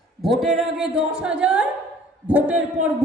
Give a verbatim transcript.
ভোটের আগে দশ হাজার, ভোটের পর